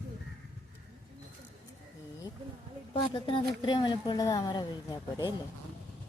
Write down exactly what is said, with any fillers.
ഈ പാത്രത്തിനകത്ത് ഇത്രയും വലുപ്പമുള്ള താമര വിരിഞ്ഞാൽ പോരെ അല്ലേ?